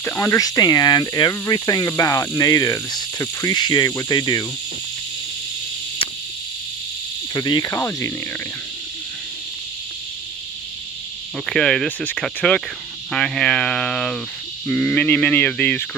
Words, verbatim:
to understand everything about natives to appreciate what they do for the ecology in the area. Okay, this is Katuk. I have many, many of these